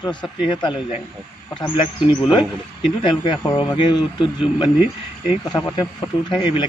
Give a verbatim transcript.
ছাত্ৰ ছাত্ৰীহে তালৈ যায় কথাবিলাক শুনিবলৈ, কিন্তু তেওঁলোকে সৰহভাগে উত্তৰ জুম বান্ধি এই কথা পাতে, ফটো উঠাই এইবিলাক